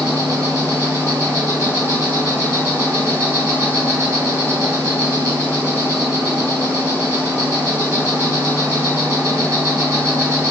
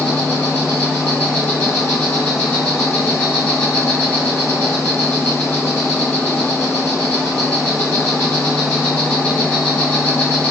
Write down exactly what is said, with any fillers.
(no speech)